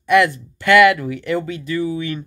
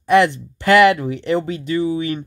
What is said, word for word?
as badly. It'll be doing